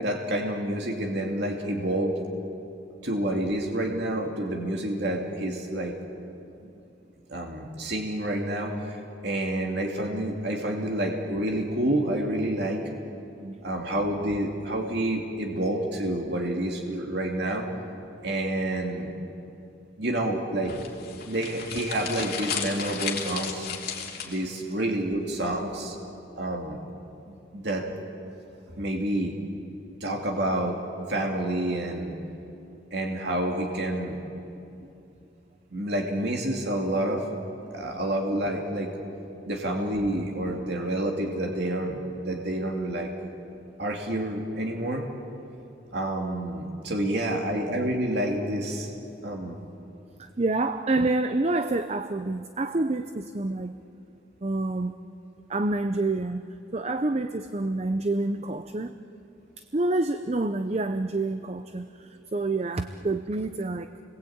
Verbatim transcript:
that kind of music, and then like evolved to what it is right now, to the music that he's like um, singing right now. And I find it I find it like really cool. I really like um, how the how he evolved to what it is r- right now. And you know, like they he have like these memorable songs, these really good songs, um, that maybe talk about family, and and how he can like misses a lot of uh, a lot of like like the family or the relatives that they don't that they don't like are here anymore. Um, so yeah, I, I really like this. Um, Yeah, and then you know I said Afrobeats. Afrobeats is from like um I'm Nigerian, so Afrobeats is from Nigerian culture. No, let's just, no, no, yeah, Nigerian culture. So yeah, the beats and like